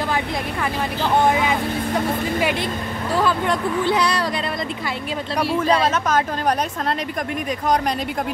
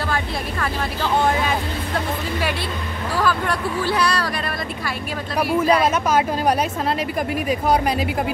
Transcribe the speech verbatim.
Party अभी खाने वाने का, और as is the Muslim wedding तो हम थोड़ा कबूल है वगैरह वाला दिखाएंगे, मतलब कबूल है वाला पार्ट होने वाला है। सना ने भी कभी नहीं देखा और मैंने भी कभी